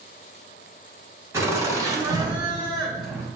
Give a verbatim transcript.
(no speech)